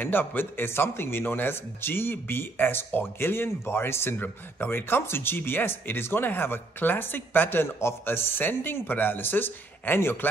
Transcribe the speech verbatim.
end up with is something we known as G B S or Guillain-Barré syndrome. Now when it comes to G B S, it is going to have a classic pattern of ascending paralysis, and your